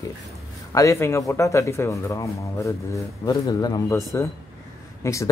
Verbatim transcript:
Okay அதே finger போட்டால் thirty five வந்துடும். ஆமாம் வருது வருது இல்லை நம்பர்ஸு. நெக்ஸ்ட்